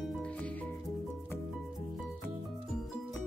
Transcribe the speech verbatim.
(no speech)